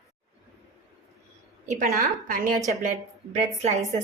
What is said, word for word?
இப்போ நான் பண்ணி வச்ச பிரெட் பிரெட் ஸ்லைசஸ்